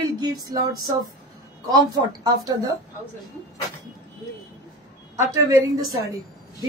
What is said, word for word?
gives lots of comfort after the after wearing the sari.